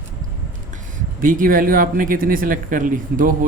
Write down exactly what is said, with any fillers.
B की value आपने कितनी सिलेक्ट कर ली, दो हो